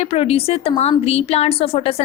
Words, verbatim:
produces तमाम green plants और photosynthesis